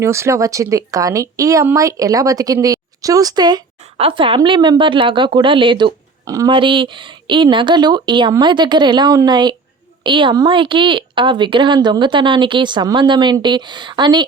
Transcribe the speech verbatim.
న్యూస్లో వచ్చింది. కానీ ఈ అమ్మాయి ఎలా బతికింది? చూస్తే ఆ ఫ్యామిలీ మెంబర్ లాగా కూడా లేదు. మరి ఈ నగలు ఈ అమ్మాయి దగ్గర ఎలా ఉన్నాయి? ఈ అమ్మాయికి ఆ విగ్రహం దొంగతనానికి సంబంధం ఏంటి అని